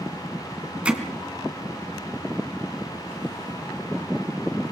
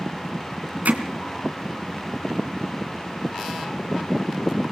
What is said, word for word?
(no speech)